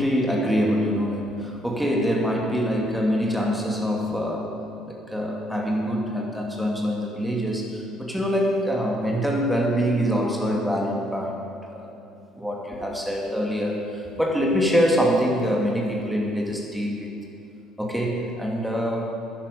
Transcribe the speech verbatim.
Totally agreeable, you know, like, okay, there might be like uh, many chances of uh, like uh, having good health and so and so in the villages, but you know, like uh, mental well-being is also a valid point, uh, what you have said earlier. But let me share something uh, many people in villages deal with, okay, and uh,